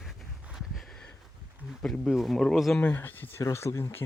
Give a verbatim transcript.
Прибило морозами всі ці рослинки.